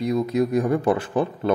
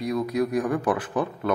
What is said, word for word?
P O Q কি হবে পরস্পর